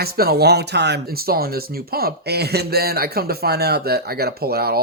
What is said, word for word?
I spent a long time installing this new pump, and then I come to find out that I got to pull it out all